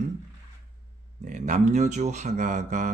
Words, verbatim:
남녀주 하가가